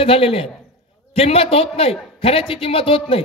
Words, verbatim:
झालेले आहेत. किंमत होत नाही, खऱ्याची किंमत होत नाही.